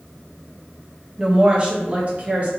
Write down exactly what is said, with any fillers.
No more I shouldn't like to care as